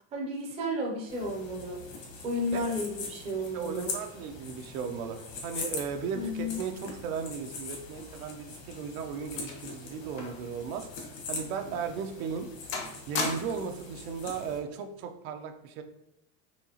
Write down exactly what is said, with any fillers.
Hani bilgisayarla bir şey olmalı. Oyunlarla ilgili bir şey olmalı. Oyunlarla ilgili bir şey olmalı. Hani e, bir de tüketmeyi çok seven birisi, üretmeyi seven birisi değil. O yüzden oyun geliştiriciliği de ona göre olmaz. Hani ben Erdinç Bey'in yayıncı olması dışında e, çok çok parlak bir şey